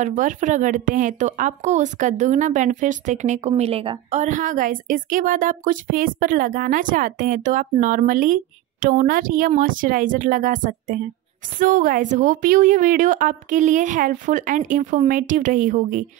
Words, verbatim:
और बर्फ़ रगड़ते हैं तो आपको उसका दुगना बेनिफिट्स देखने को मिलेगा। और हाँ गाइस, इसके बाद आप कुछ फेस पर लगाना चाहते हैं तो आप नॉर्मली टोनर या मॉइस्चराइज़र लगा सकते हैं। सो गाइस, होप यू ये वीडियो आपके लिए हेल्पफुल एंड इंफॉर्मेटिव रही होगी।